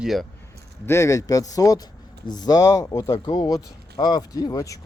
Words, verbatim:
є дев'ять тисяч п'ятсот за отаку от автівочку.